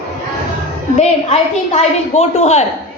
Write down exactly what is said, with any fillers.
Then I think I will go to her.